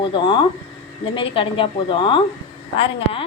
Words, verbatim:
போதும், இந்தமாரி கடைஞ்சால் போதும். பாருங்கள்,